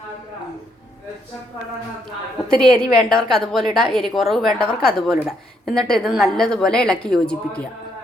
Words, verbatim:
ഒത്തിരി എരി വേണ്ടവർക്ക് അതുപോലെ ഇടാം, എരി കുറവ് വേണ്ടവർക്ക് അതുപോലെ ഇടാം. എന്നിട്ട് ഇത് നല്ലതുപോലെ ഇളക്കി യോജിപ്പിക്കുക.